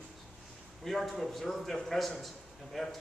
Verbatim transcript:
We are to observe their presence and have